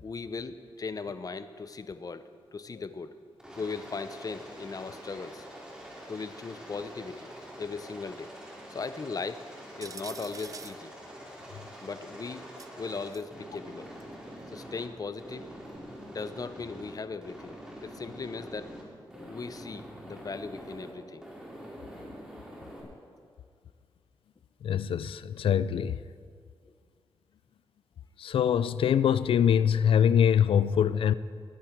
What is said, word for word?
We will train our mind to see the world, to see the good. We will find strength in our struggles. We will choose positivity every single day. So I think life is not always easy, but we will always be capable. So staying positive does not mean we have everything. It simply means that we see the value in everything. Yes, yes, exactly. So, staying positive means having a hopeful and